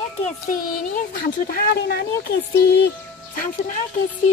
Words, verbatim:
เกรดสี่นี่สามจุดห้าเลยนะเนี่ยเกรดสี่สามจุดห้าเกรดสี่